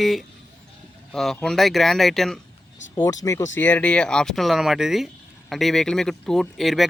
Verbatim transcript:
Hyundai grand I ten sports మీకు CRDA optional అనమాట ఇది. అంటే ఈ వెహికల్ మీకు టూ ఎయిర్ బ్యాగ్